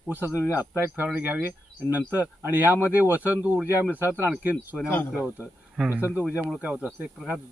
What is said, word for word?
ऊसाचं आत्ता एक फवारणी घ्यावी आणि नंतर आणि यामध्ये वसंत ऊर्जा मिसळत आणखीन सोन्यामुळे होतं. वसंत ऊर्जामुळे काय होतं असं एक प्रकार